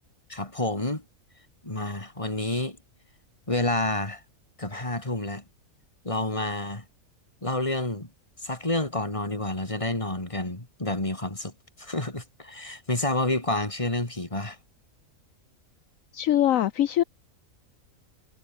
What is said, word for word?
ครับผมมาวันนี้เวลาเกือบห้าทุ่มแล้วเรามาเล่าเรื่องสักเรื่องก่อนนอนดีกว่าเราจะได้นอนกันแบบมีความสุขไม่ทราบว่าพี่กวางเชื่อเรื่องผีป่ะเชื่อพี่เชื่อ